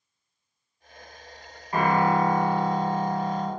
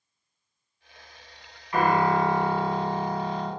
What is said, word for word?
(no speech)